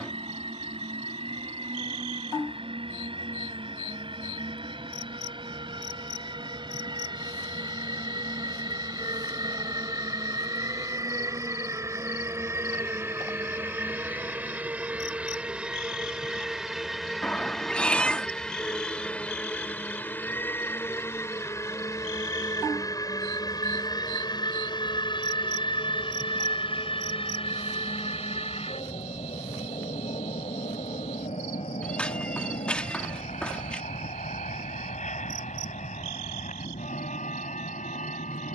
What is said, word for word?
(no speech)